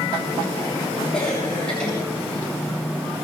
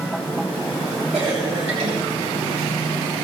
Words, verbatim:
(no speech)